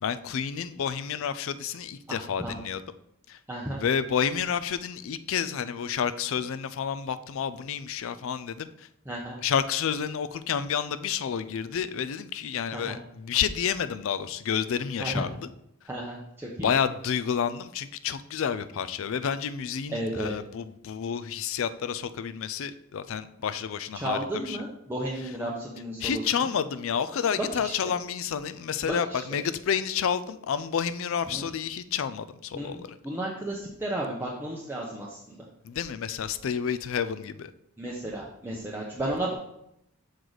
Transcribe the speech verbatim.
Ben Queen'in Bohemian Rhapsody'sini ilk defa Aha. dinliyordum. Aha. Ve Bohemian Rhapsody'nin ilk kez hani bu şarkı sözlerine falan baktım. Aa bu neymiş ya falan dedim. Aha. Şarkı sözlerini okurken bir anda bir solo girdi ve dedim ki yani böyle Aha. bir şey diyemedim daha doğrusu. Gözlerim Aha. yaşardı. Aha. Çok iyi. Bayağı duygulandım çünkü çok güzel bir parça ve bence müziğin Evet evet. e, bu, bu bu hissiyatlara sokabilmesi zaten başlı başına harika bir Çaldın şey. mı Bohemian Rhapsody'nin Hiç solosunu? çalmadım ya. O kadar Bak gitar işte. çalan bir insanım. Bak Mesela bak işte. Maggot Brain'i çaldım ama Bohemian Hı. Rhapsody'yi hiç çalmadım Hı. solo olarak. Bunlar klasikler abi. Bakmamız lazım aslında. Değil mi? Mesela Stairway to Heaven gibi. Mesela, mesela. Ben ona